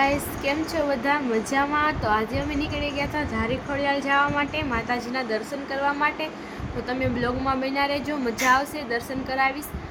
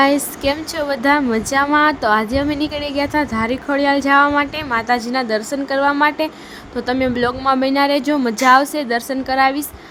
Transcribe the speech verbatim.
Guys केम छो बधा मजामां। तो आज अमे निकળી ગયા હતા ધારી ખોડિયાલ જવા માટે માતાજીના દર્શન કરવા માટે। તો તમે બ્લોગમાં બન્યા રહેજો, મજા આવશે, દર્શન કરાવીશ।